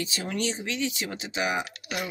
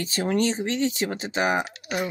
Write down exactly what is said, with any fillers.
У них, видите, вот это